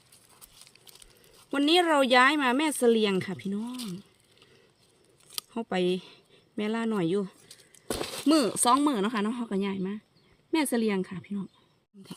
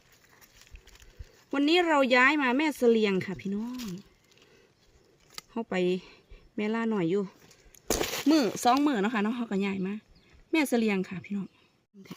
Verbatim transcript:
วันนี้เราย้ายมาแม่เสลียงค่ะพี่น้องเข้าไปแม่ล่าหน่อยอยู่มือสองมือเนาะค่ะเนาะเขาก็ย้ายมาแม่เสลียงค่ะพี่น้อง